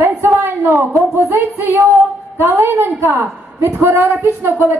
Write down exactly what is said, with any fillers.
танцювальну композицію «Калинонька» від хореографічного колективу.